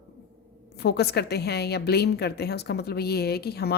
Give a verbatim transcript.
focus करते हैं या ब्लेम करते हैं, उसका मतलब ये है कि हम